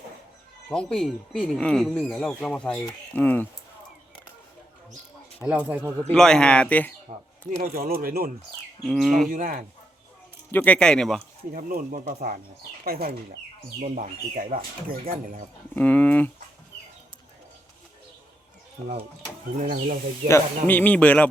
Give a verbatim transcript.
สองปีปีหนึ่งปีหนึ่งเราเรามาใส่อืมให้เราใส่พอสปีร้อยหาตีนี่เราจอดรถไว้นู่นเราอยู่น่านอยู่ใกล้ๆเนี่ยบ่นี่ครับนู่นบนปราสาทครับใกล้ๆนี่แหละบนบ้านไกลๆบ้านใกล้กันนี่แหละครับอืมเราถึงเลยนะเราใส่เกียร์มีมีเบอร์เรา